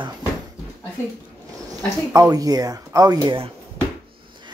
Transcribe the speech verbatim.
I think, I think. Oh yeah, oh yeah.